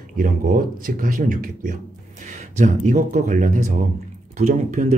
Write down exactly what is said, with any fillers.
이런 거 체크하시면 좋겠고요. 자, 이것과 관련해서 부정 표현들